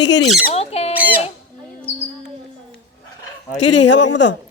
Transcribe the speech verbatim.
Kini. Okay. Kini, hawak mo to.